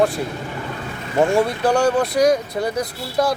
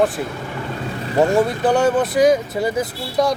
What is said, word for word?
বসে বঙ্গবিদ্যালয় বসে ছেলেদের স্কুলটা